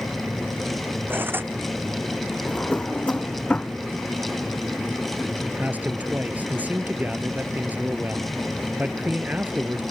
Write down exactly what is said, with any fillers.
Asked him twice. He seemed to gather that things were well, but clean afterwards